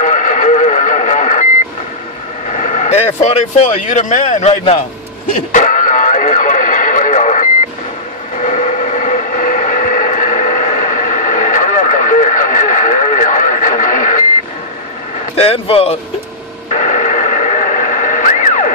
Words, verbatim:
Hey, forty-four, you the man right now. ten four.